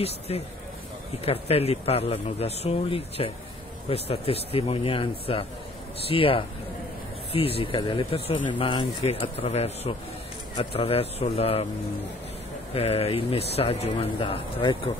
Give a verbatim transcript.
I cartelli parlano da soli, c'è questa testimonianza sia fisica delle persone ma anche attraverso, attraverso la, eh, il messaggio mandato. Ecco,